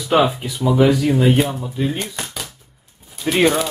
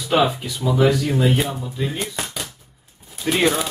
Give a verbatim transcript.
Ставки с магазина Ямоделис. Три раза